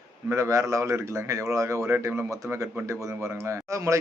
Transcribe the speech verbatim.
உண்மையில வேற லெவல் இருக்குல்லங்க. எவ்வளோ அழகாக ஒரே டைமில் மொத்தமே கட் பண்ணிட்டே போதும் பாருங்களேன். மலை